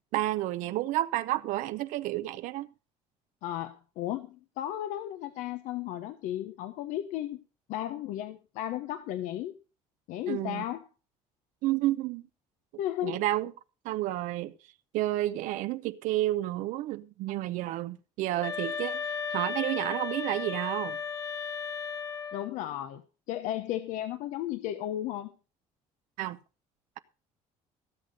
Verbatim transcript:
Ba người nhảy bốn góc, ba góc rồi em thích cái kiểu nhảy đó đó. À, ủa có cái đó nữa hả ta? Xong hồi đó chị không có biết cái ba bốn người dân ba bốn góc là nhảy nhảy Ừ. làm sao? Nhảy bao xong rồi chơi, dạ, em thích chơi keo nữa, nhưng mà giờ giờ thiệt chứ, hỏi mấy đứa nhỏ nó không biết là cái gì đâu. Đúng rồi, chơi ê, chơi keo nó có giống như chơi u không? Không,